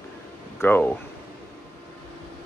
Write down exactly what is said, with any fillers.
Go.